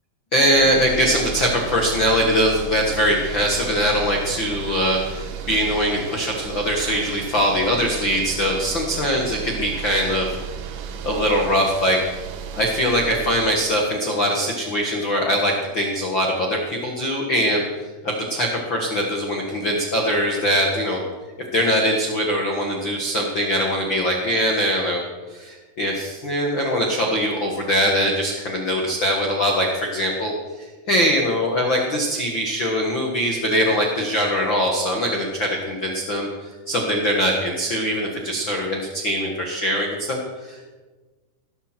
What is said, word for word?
And I guess I'm the type of personality that that's very passive, and I don't like to uh, be annoying and push up to others, so I usually follow the others' leads, though sometimes it can be kind of a little rough. Like, I feel like I find myself into a lot of situations where I like the things a lot of other people do, and I'm the type of person that doesn't want to convince others that, you know, if they're not into it or don't want to do something, I don't want to be like, yeah, no, no. If yeah, I don't want to trouble you over that, and I just kind of notice that with a lot. Like, for example, hey, you know, I like this T V show and movies, but they don't like this genre at all, so I'm not going to try to convince them something they're not into, even if it's just sort of entertainment or sharing and stuff.